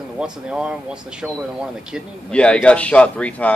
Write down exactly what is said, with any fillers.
Once in the arm, once in the shoulder, and one in the kidney? Like yeah, he got times? shot three times.